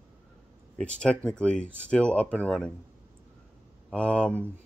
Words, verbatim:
it's technically still up and running. Um,